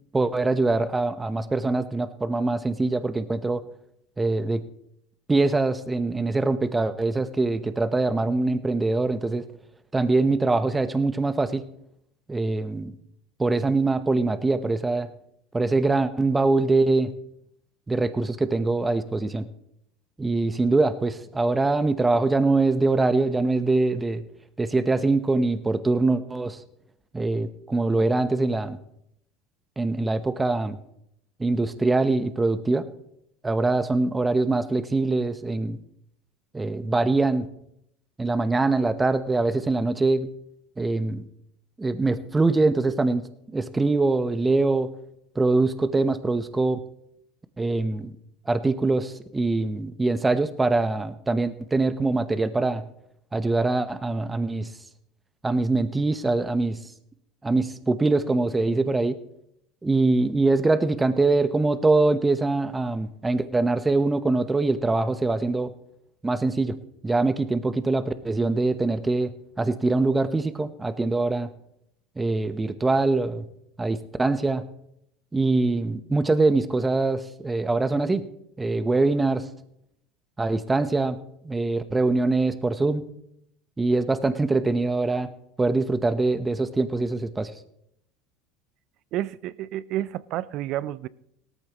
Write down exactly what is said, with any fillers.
poder ayudar a, a más personas de una forma más sencilla, porque encuentro eh, de piezas en, en ese rompecabezas que, que trata de armar un emprendedor. Entonces, también mi trabajo se ha hecho mucho más fácil eh, por esa misma polimatía, por esa, por ese gran baúl de, de recursos que tengo a disposición. Y sin duda, pues ahora mi trabajo ya no es de horario, ya no es de, de, de siete a cinco ni por turnos eh, como lo era antes en la, en, en la época industrial y, y productiva. Ahora son horarios más flexibles, en, eh, varían en la mañana, en la tarde, a veces en la noche eh, eh, me fluye, entonces también escribo, leo, produzco temas, produzco eh, artículos y, y ensayos para también tener como material para ayudar a, a, a mis, a mis mentees, a, a, mis, a mis pupilos, como se dice por ahí. Y, y es gratificante ver cómo todo empieza a, a engranarse uno con otro y el trabajo se va haciendo más sencillo. Ya me quité un poquito la presión de tener que asistir a un lugar físico, atiendo ahora eh, virtual, a distancia, y muchas de mis cosas eh, ahora son así, eh, webinars a distancia, eh, reuniones por Zoom, y es bastante entretenido ahora poder disfrutar de, de esos tiempos y esos espacios. Es, es, esa parte, digamos, de